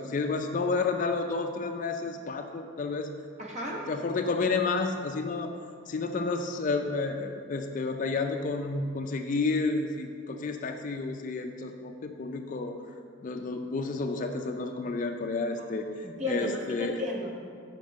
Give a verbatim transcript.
Si pues, no voy a rentarlo dos, tres meses, cuatro, tal vez. Ajá. Que a mejor te conviene más, así no, si no te andas eh, eh, este, batallando con conseguir, si consigues taxi o si el transporte público, los, los buses o busetes, no sé cómo le digan en Corea, este, Entiendo, no, sí te este, entiendo.